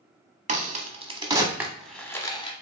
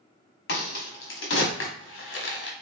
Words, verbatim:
(no speech)